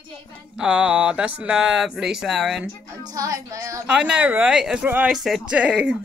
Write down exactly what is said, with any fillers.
Oh, that's lovely, Sharon. I'm tired, man. I know, right? That's what I said too.